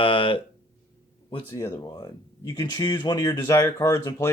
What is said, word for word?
Uh, what's the other one? You can choose one of your desired cards and play